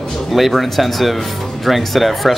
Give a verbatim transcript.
labor-intensive drinks that have fresh